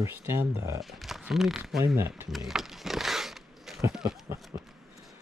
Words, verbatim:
understand that. Somebody explain that to me.